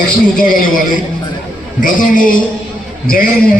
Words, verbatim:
లక్షల ఉద్యోగాలు ఇవ్వాలి. గతంలో జగన్మోహన్